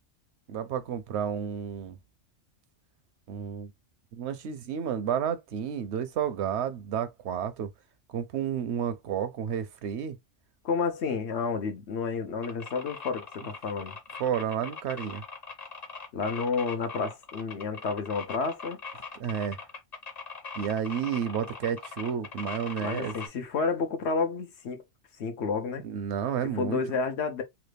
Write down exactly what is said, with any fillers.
Dá pra comprar um, um, um lanchezinho, mano, baratinho, dois salgados, dá quatro. Compra um, uma coca, um refri. Como assim? Aonde? No, na universidade ou fora que você tá falando? Fora, lá no Carinha. Lá no, na praça, em, em talvez uma praça? É. E aí, bota ketchup, Mas assim, maionese. se for, é bom comprar logo de cinco. Cinco logo, né? Não, é Se for dois muito. reais, dá dez.